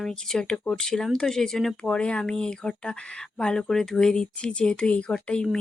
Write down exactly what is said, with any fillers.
আমি কিছু একটা করছিলাম, তো সেই জন্য পরে আমি এই ঘরটা ভালো করে ধুয়ে দিচ্ছি, যেহেতু এই ঘরটাই